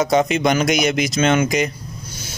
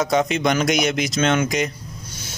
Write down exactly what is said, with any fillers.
काफ़ी बन गई है बीच में उनके।